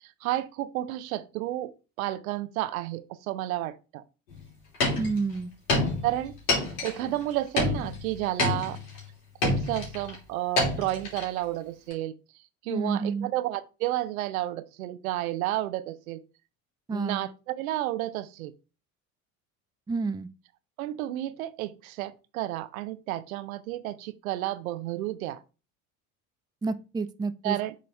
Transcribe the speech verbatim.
हा एक खूप मोठा शत्रू पालकांचा आहे, असं मला वाटतं. हं. कारण एखादं मूल असेल ना, की ज्याला खूपसं असं अ, ड्रॉइंग करायला आवडत असेल किंवा हं, हं. एखादं वाद्य वाजवायला आवडत असेल, गायला आवडत असेल, हां. नाचायला आवडत असेल हं. पण तुम्ही ते एक्सेप्ट करा आणि त्याच्यामध्ये त्याची कला बहरू द्या. नक्कीच, नक्कीच. कारण